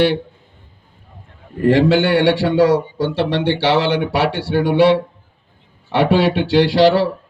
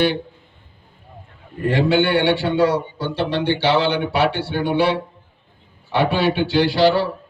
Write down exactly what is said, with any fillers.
MLA election లో కొంతమంది కావాలని పార్టీ శ్రేణులే అటు ఇటు చేశారు.